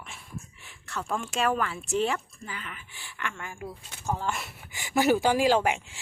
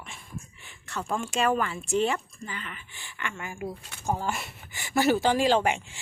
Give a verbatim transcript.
ข้าวต้มแก้วหวานเจี๊ยบนะคะอ่ะมาดูของเรามาดูตอนนี้เราแบ่ง